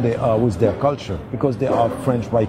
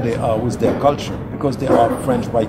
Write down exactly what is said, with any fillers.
They are, was their culture, because they are French by